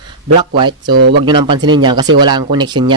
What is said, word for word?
black white. So wag niyo nang pansinin yan kasi wala ang connection niya.